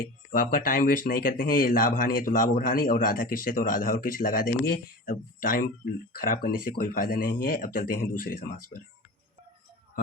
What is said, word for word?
आपका time waste नहीं करते हैं। ये लाभ हानि है तो लाभ और हानि, और राधा कृष्ण तो राधा और कृष्ण लगा देंगे। अब टाइम खराब करने से कोई फ़ायदा नहीं है। अब चलते हैं दूसरे समास पर।